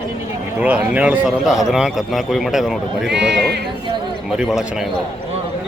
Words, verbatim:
ಇದ್ರೊಳಗೆ ಹನ್ನೆರಡು ಸಾವಿರ ಅಂತ ಹದಿನಾಲ್ಕು ಹದಿನಾಲ್ಕು ಮಟ್ಟ ಇದಾವೆ ನೋಡಿರಿ. ಮರಿ ದೊಡ್ಡದಾವೆ, ಮರಿ ಭಾಳ ಚೆನ್ನಾಗಿದಾವೆ.